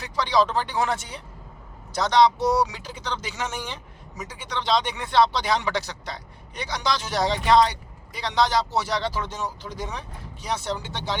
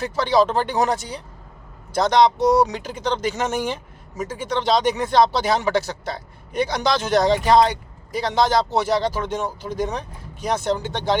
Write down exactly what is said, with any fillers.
Electric पर ये automatic होना चाहिए। ज़्यादा आपको मीटर की तरफ देखना नहीं है, मीटर की तरफ ज़्यादा देखने से आपका ध्यान भटक सकता है। एक अंदाज़ हो जाएगा कि हाँ एक, एक अंदाज़ आपको हो जाएगा थोड़ी दिनों थोड़ी देर में कि हाँ सेवेंटी तक गाड़ी